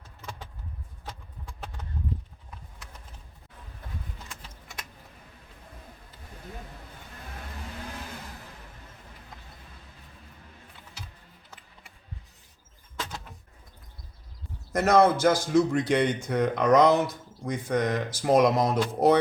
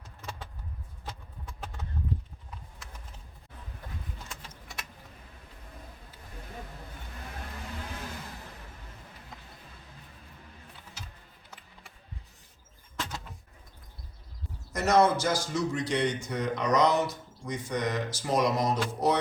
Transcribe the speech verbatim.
And now just lubricate uh, around with a small amount of oil.